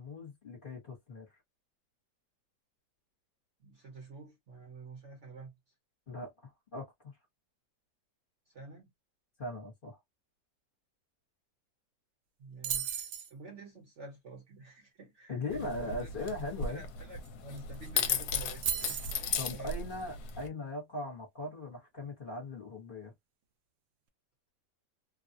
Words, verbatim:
موز لكي تثمر. ست شهور، ما مش عارف، أنا بهبت. لا، أكتر. سنة. سنة صح. ماشي. بجد لسه ما بتسألش خلاص كده. ليه؟ ما أسئلة حلوة أنا أهي. أنا مستفيد بإجابتها. طب أين أين يقع مقر محكمة العدل الأوروبية؟